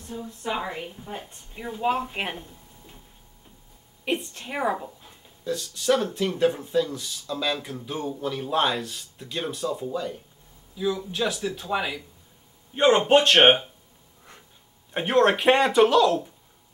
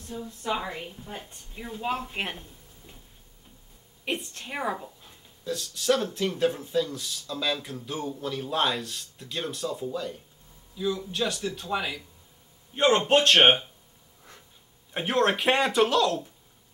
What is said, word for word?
So sorry, but your walk-in, it's terrible. There's seventeen different things a man can do when he lies to give himself away. You just did twenty. You're a butcher. And you're a cantaloupe.